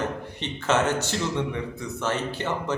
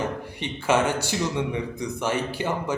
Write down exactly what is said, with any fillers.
ഈ കരച്ചിലൊന്ന് നിർത്ത്, സഹിക്കാൻ പറ്റും.